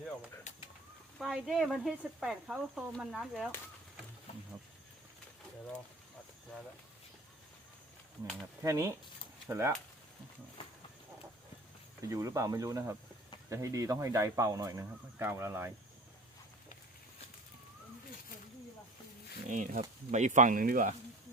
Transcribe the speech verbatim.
ไปเด้มันที่สิบแปดเขาโทรมันนัดแล้วเดี๋ยวรออัดมาแล้วนี่ครับแค่นี้เสร็จแล้วจะอยู่หรือเปล่าไม่รู้นะครับจะให้ดีต้องให้ไดเป่าหน่อยนะครับกาวละลายนี่ครับไปอีกฝั่งหนึ่งดีกว่า